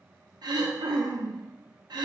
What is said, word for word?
(no speech)